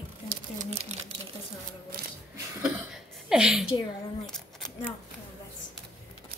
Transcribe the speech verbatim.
They're making it, but that's not what it was. J-Rod, I'm like, no, no, that's